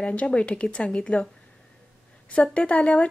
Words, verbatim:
बैठकीत सांगितलं. सत्तेत आल्यावर